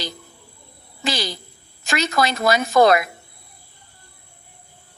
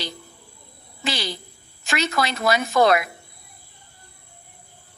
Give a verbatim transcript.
B. three point one four.